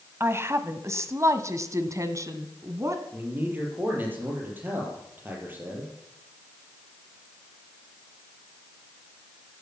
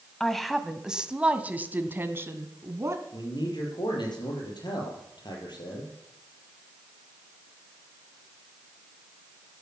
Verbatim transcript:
I haven't the slightest intention. What? We need your coordinates in order to tell, Tiger said.